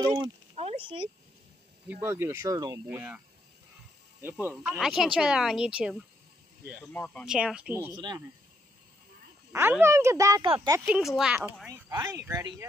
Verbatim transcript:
on? I want to see. He better get a shirt on, boy. Yeah. They'll put, I can't try that on YouTube. Yeah. Put Mark on Channel P G. Sit down here. I'm going to back up. That thing's loud. Oh, I, ain't, I ain't ready yet.